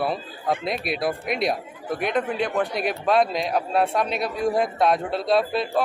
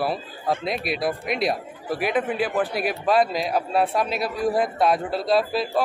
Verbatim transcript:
अपने gate of India. तो gate of India पहुंचने के बाद में अपना सामने का व्यू है ताज होटल का। फिर